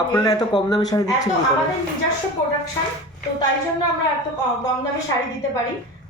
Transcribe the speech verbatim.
আপনারা এত কম দামে শাড়ি দিচ্ছেন কি করে? আমাদের নিজস্ব প্রোডাকশন, তো তাই জন্য আমরা এত কম দামে শাড়ি দিতে পারি।